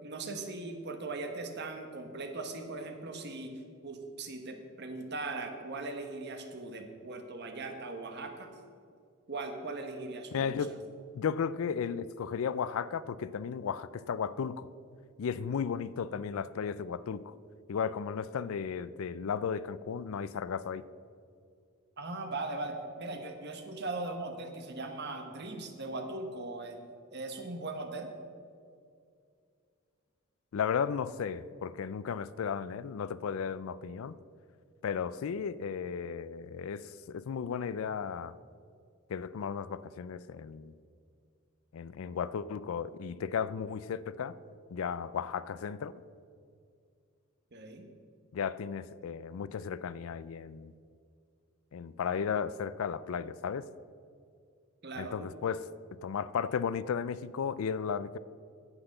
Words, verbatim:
No sé si Puerto Vallarta es tan completo así, por ejemplo, si, us- si te preguntara cuál elegirías tú de Puerto Vallarta o Oaxaca, ¿cuál, cuál elegirías tú? Mira, No yo, sé. yo creo que él escogería Oaxaca porque también en Oaxaca está Huatulco y es muy bonito también las playas de Huatulco. Igual como no están de, del lado de Cancún, no hay sargazo ahí. Ah, vale, vale. Mira, yo, yo he escuchado de un hotel que se llama Dreams de Huatulco. eh, ¿Es un buen hotel? La verdad no sé, porque nunca me he hospedado en él, no te podría dar una opinión, pero sí, eh, es, es muy buena idea querer tomar unas vacaciones en, en, en Huatulco y te quedas muy cerca, ya Oaxaca Centro, Ok. ya tienes eh, mucha cercanía ahí en, en, para ir a- cerca a la playa, ¿sabes? Claro. Entonces puedes tomar parte bonita de México, ir a la